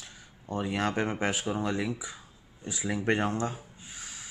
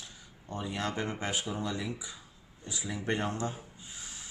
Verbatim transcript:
और यहाँ पे मैं पेस्ट करूँगा लिंक। इस लिंक पे जाऊँगा